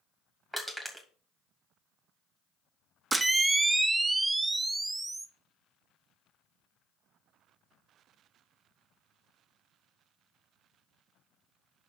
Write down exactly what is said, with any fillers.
(no speech)